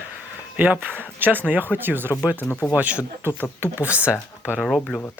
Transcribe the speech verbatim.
Я б, чесно, я хотів зробити, але побачу, що тут тупо все перероблювати.